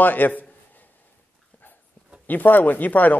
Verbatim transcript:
If you probably would, you probably don't